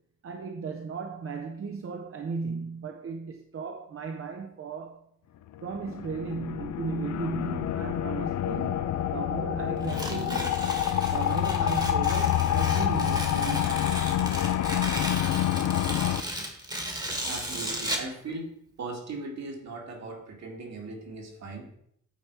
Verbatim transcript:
And it does not magically solve anything, but it stops my mind for from spiraling into negativity. And honestly, the more I practice it, the more my progress actually improves. Absolutely. I feel positivity is not about pretending everything is fine.